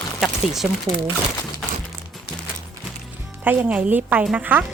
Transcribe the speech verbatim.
กับสีชมพูถ้ายังไงรีบไปนะคะ